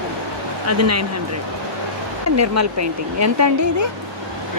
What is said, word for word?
అది nine hundred. Nirmal painting ఎంత అండి ఇది?